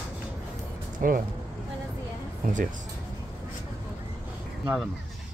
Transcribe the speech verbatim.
Hola. Buenos días. Buenos días. Nada más.